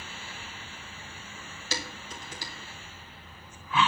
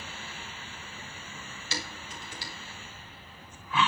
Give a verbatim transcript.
(no speech)